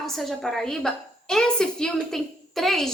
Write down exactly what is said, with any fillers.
Seja Paraíba, esse filme tem três